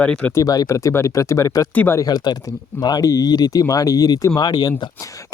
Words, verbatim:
ಬಾರಿ ಪ್ರತಿ ಬಾರಿ ಪ್ರತಿ ಬಾರಿ ಪ್ರತಿ ಬಾರಿ ಪ್ರತಿ ಬಾರಿ ಹೇಳ್ತಾ ಇರ್ತೀನಿ, ಮಾಡಿ ಈ ರೀತಿ ಮಾಡಿ ಈ ರೀತಿ ಮಾಡಿ ಅಂತ.